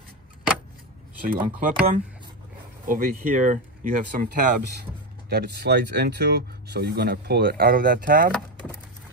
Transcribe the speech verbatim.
So you unclip them. Over here, you have some tabs that it slides into. So you're gonna pull it out of that tab.